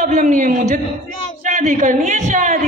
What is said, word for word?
Problem नहीं है, मुझे शादी करनी है शादी।